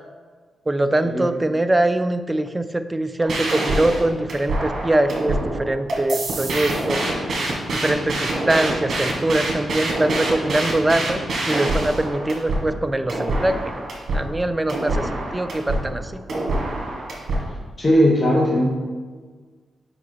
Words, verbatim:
Por lo tanto, tener ahí una inteligencia artificial de copiloto en diferentes viajes, diferentes proyectos, diferentes instancias, aventuras también, están recopilando datos y les van a permitir después ponerlos en práctica. A mí al menos me hace sentido que partan así. Sí, claro, tiene